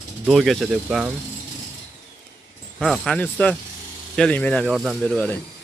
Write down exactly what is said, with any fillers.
do'gacha deb qo'yamiz. Ha, qani usta, keling men ham yordam berib beray.